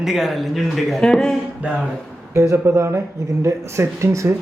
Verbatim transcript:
ഇതാണ് ഇതിന്റെ സെറ്റിങ്സ്.